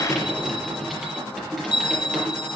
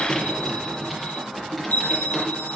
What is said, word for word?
(no speech)